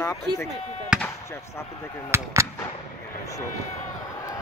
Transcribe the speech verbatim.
Stop and take, Jeff, stop and take another one. Short one.